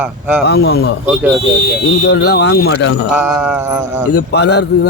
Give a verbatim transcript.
வாங்குவாங்க. Okay okay okay. இமிட்டோட்லாம் வாங்க மாட்டாங்க. இது பதார்த்தத்துக்கு